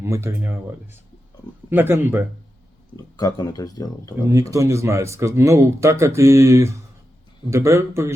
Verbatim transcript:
Мы тренировались. На КНБ. Как он это сделал? Никто не знает. Ну, так как и ДБР